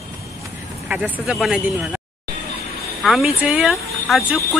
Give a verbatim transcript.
खाजा साजा बनाइदिनु होला। हामी चाहिँ आज